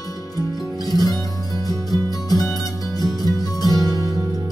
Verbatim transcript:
(no speech)